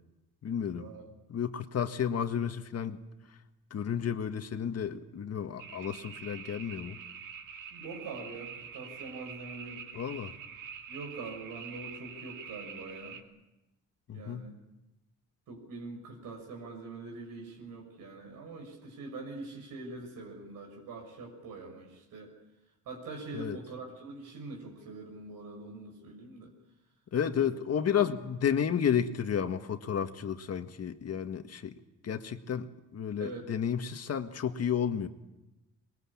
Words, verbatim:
Bilmiyorum. Böyle kırtasiye malzemesi falan görünce böyle senin de bilmiyorum a- alasın falan gelmiyor mu? Yok abi ya, kırtasiye malzemeleri. Valla. Yok abi, bende o çok yok galiba ya. Hı hı. Yani çok benim kırtasiye malzemeleriyle işim yok yani. Ama işte şey, ben el işi şeyleri severim daha çok. Ahşap boyama işte. Hatta şeyde Evet. fotoğrafçılık işini de çok severim bu arada, onu da söyleyeyim de. Evet, evet, o biraz deneyim gerektiriyor ama fotoğrafçılık sanki yani şey gerçekten böyle Evet. deneyimsizsen çok iyi olmuyor.